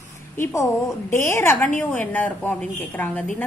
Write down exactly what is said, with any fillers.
இப்போ டே ரெவன்யூ என்ன இருக்கும் அப்படின்னு கேக்குறாங்க. தின